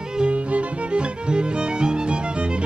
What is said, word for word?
(no speech)